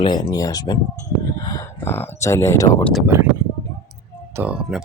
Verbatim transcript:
নিয়ে আসবেন, চাইলে এটাও করতে পারেন। তো আপনার